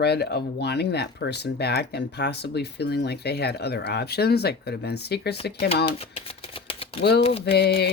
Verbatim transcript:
thread of wanting that person back and possibly feeling like they had other options. That could have been secrets that came out. Will they